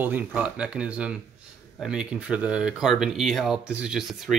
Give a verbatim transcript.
holding prop mechanism I'm making for the Carbon E-Help. This is just a three